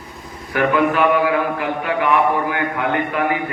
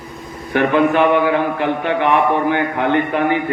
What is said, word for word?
सरपंच साहब, अगर हम कल तक आप और मैं खालिस्तानी थे